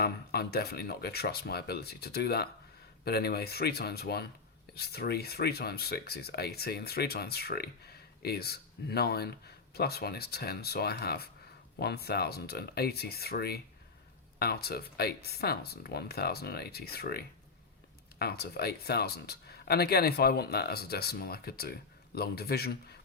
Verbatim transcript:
Um, I'm definitely not going to trust my ability to do that. But anyway, three times one is three, three times six is eighteen, three times three is nine, plus one is ten, so I have one thousand eighty-three out of eight thousand, one thousand eighty-three out of eight thousand. And again, if I want that as a decimal, I could do long division,